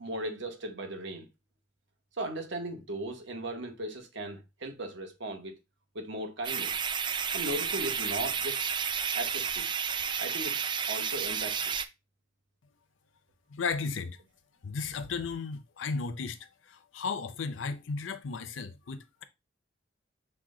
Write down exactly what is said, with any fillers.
more exhausted by the rain. So understanding those environment pressures can help us respond with, with more kindness. And noticing is not just accepting. I think it's also empathy. Rightly said. This afternoon, I noticed how often I interrupt myself with